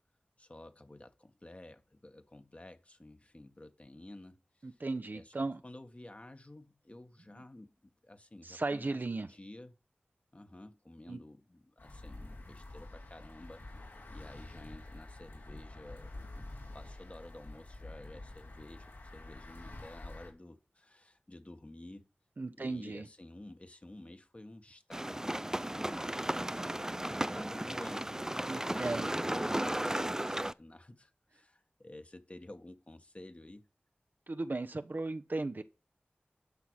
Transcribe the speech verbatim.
só carboidrato comple complexo, enfim, proteína. Entendi, É, só que então quando eu viajo, eu já, assim, já sai de começo o linha. dia aham, En comendo, assim, besteira pra caramba, e aí já entro na cerveja, passou da hora do almoço, já é cerveja, cervejinha até a hora do de dormir. E, Entendi. assim, um esse um mês foi um estrago na minha vida, assim, quase doente. Entendo. Nada. Eh, você teria algum conselho aí? Tudo bem, só pra eu entender